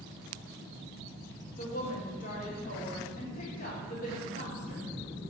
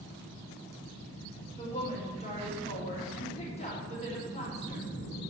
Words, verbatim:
The woman darted forward and picked up the bit of plaster.